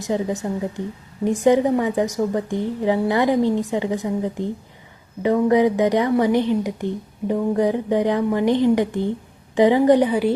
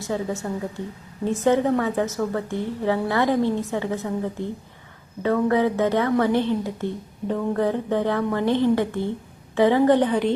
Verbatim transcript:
निसर्ग संगती, निसर्ग माझा सोबती, रंगणार मी निसर्ग संगती. डोंगर दऱ्या मने हिंडती, डोंगर दऱ्या मने हिंडती, तरंग लहरी